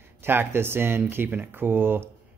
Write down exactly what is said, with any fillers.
tack this in, keeping it cool.